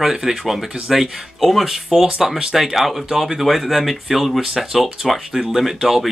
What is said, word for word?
credit for this one, because they almost forced that mistake out of Derby. The way that their midfield was set up to actually limit Derby